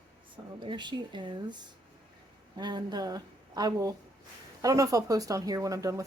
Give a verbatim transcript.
So there she is. And uh, I will, I don't know if I'll post on here when I'm done with